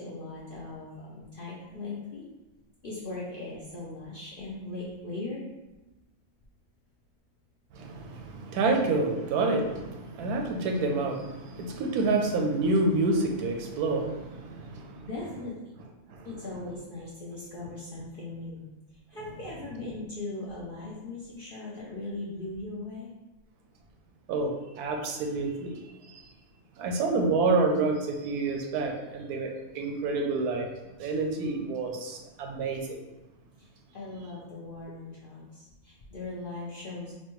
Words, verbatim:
a lot of um, type lately. His work is so lush and la- layered. Tycho, got it. I'll have to check them out. It's good to have some new music to explore. Definitely. It's always nice to discover something new. Have you ever been to a live music show that really blew you away? Oh, absolutely. I saw the War on Drugs a few years back and they were incredible live. The energy was amazing. I love the war on drugs. Their live shows